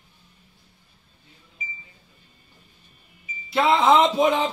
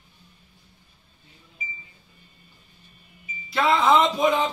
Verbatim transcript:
क्या आप और आप